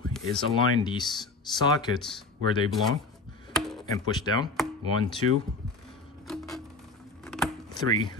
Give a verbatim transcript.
is align these sockets where they belong and push down. One, two, three,